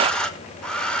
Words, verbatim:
(no speech)